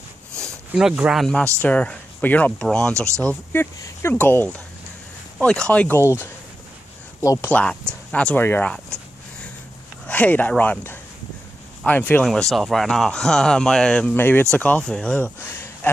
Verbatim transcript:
You're not grandmaster, but you're not bronze or silver. You're you're gold, like high gold, low plat. That's where you're at. Hey, that rhymed. I'm feeling myself right now. My maybe it's the coffee. Ugh.